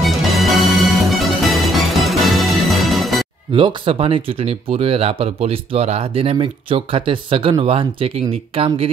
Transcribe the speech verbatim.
લોકસભાની ચૂંટણી પૂર્વે રાપર પોલીસ દ્વારા ડાયનેમિક ચોક ખાતે સઘન વાહન ચેકિંગની કામગીરી